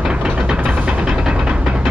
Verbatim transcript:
(no speech)